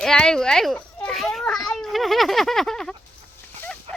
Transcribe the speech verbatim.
આવ્યું આવ્યું